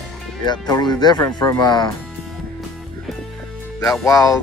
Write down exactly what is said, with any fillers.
Yeah, totally different from uh, that wild